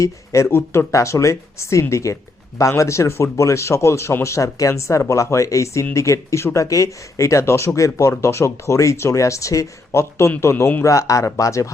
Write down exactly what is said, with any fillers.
এর উত্তরটা আসলে সিন্ডিকেট। বাংলাদেশের ফুটবলের সকল সমস্যার ক্যান্সার বলা হয় এই সিন্ডিকেট ইস্যুটাকে। এটা দশকের পর দশক ধরেই চলে আসছে, অত্যন্ত নোংরা আর বাজে